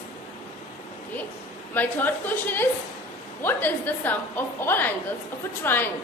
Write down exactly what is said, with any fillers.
Okay. My third question is, what is the sum of all angles of a triangle?